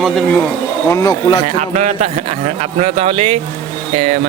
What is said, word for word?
আমাদের অন্য কুলার আপনারা আপনারা তাহলে